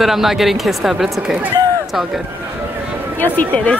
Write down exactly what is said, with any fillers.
That I'm not getting kissed at, but it's okay. It's all good. Yo sí te ves